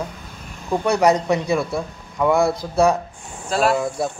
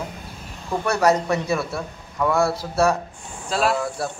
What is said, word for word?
खूपच बारीक पंक्चर होतं, हवासुद्धा